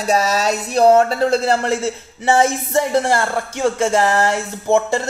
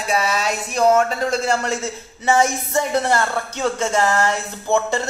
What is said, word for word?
Guys ഈ ഓട്ടന്റെ ഉള്ളിൽ നമ്മൾ ഇത് നൈസായിട്ടൊന്ന് ഇറക്കി വെക്കുക ഗായ്സ്. പൊട്ടരുത്.